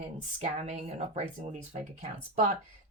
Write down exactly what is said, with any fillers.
and scamming and operating all these fake accounts. But